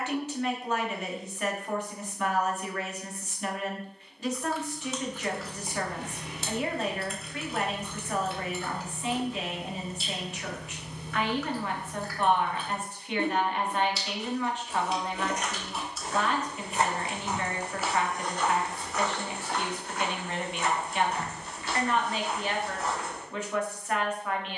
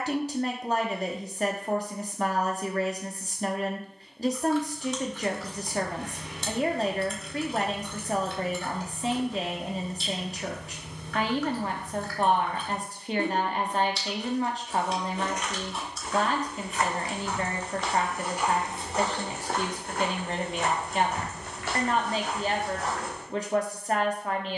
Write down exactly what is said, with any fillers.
Acting to make light of it, he said, forcing a smile as he raised Missus Snowdon. It is some stupid joke of the servants. A year later, three weddings were celebrated on the same day and in the same church. I even went so far as to fear that, as I occasioned much trouble, they might be glad to consider any very protracted attack a sufficient excuse for getting rid of me altogether, or not make the effort which was to satisfy me